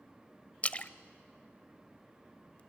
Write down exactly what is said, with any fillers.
(no speech)